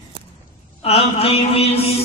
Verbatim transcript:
أقم